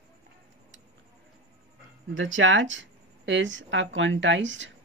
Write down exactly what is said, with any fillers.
The charge is a quantized